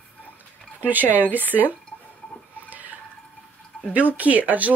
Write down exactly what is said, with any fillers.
Включаем весы. Белки от желтка